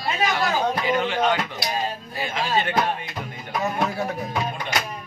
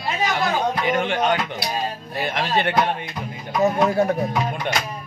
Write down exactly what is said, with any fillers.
এটা হলো আরেকটা আমি যেটা গেলাম এই তো নেই কোনটা